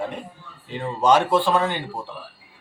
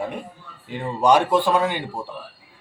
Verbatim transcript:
కానీ నేను వారి కోసమనే నేను పోతాను.